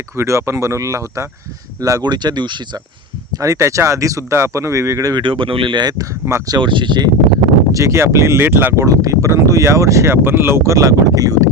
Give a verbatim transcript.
एक व्हिडिओ आपण बनवलेला होता लागवडीच्या दिवशीचा, आणि त्याच्या आधीसुद्धा आपण वेगवेगळे व्हिडिओ बनवलेले आहेत मागच्या वर्षीचे, जे की आपली लेट लागवड होती, परंतु यावर्षी आपण लवकर लागवड केली होती।